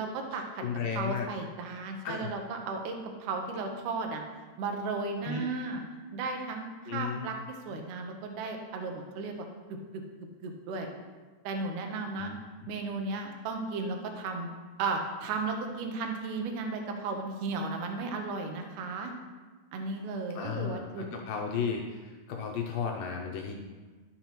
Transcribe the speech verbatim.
เราก็ตักผัดกรุนะเพราใส่จาน ใชอ่ แล้วา เราก็เอาไอ้กะเพราที่เราทอดอะมาโรยหน้า อืม ได้ทั้งภอืาพลักษณ์ที่ม สวยงาม แล้วก็ได้อารมณ์แบบ เขาเรียกว่ากรึบ ๆ ๆ ๆ ด้วย แต่หนูแนะนำนะ เมนูเนี้ยต้องกินแล้วก็ทำ อ่า ทำแล้วก็กินทันที ไม่งั้นใบกะเพรามันเหี่ยวนะ มันไม่อร่อยนะคะ อันนี้เลย อา ก็คือวัตถใบุด กะเพราที่ กะเพราที่ทอดมามันจะ หิ